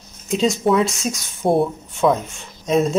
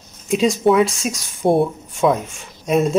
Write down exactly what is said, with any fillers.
it is zero point six four five, and then